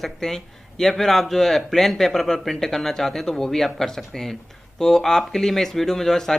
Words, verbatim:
सकते हैं, या फिर आप जो है प्लेन पेपर पर प्रिंट करना चाहते हैं तो वो भी आप कर सकते हैं। तो आपके लिए मैं इस वीडियो में जो है